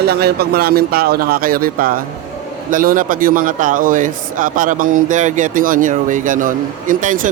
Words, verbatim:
Lang ngayon pag maraming tao nakakairita, lalo na pag yung mga tao is uh, para bang they're getting on your way, ganon. Intention